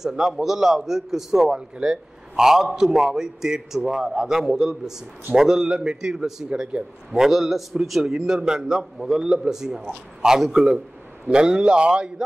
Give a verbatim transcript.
சொன்னா முதலாவது கிறிஸ்துவ வாழ்க்கையில ஆத்துமாவை தேற்றுவார். அதான் முதல் பிளஸிங். முதல்ல மெட்டீரியல் பிளஸிங் கிடைக்காது. முதல்ல ஸ்பிரிச்சுவல் இன்னர் மேன் தான் முதல்ல பிளஸிங் ஆகும். அதுக்குள்ள நல்ல ஆயுதம்